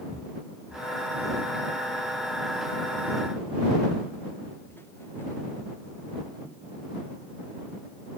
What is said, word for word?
(no speech)